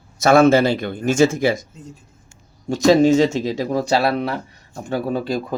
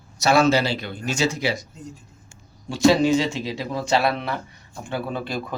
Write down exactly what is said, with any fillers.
চালান দেয় নাই কেউ, নিজে থেকে আসে, বুঝছেন, নিজে থেকে। এটা কোনো চালান না, আপনার কোনো কেউ